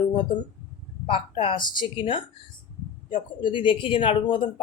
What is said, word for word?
মতন পাকটা আসছে কিনা। যখন যদি দেখি যে নাড়ুর মতন